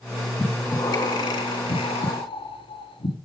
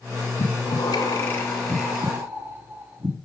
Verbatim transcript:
(no speech)